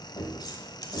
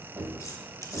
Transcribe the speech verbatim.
(no speech)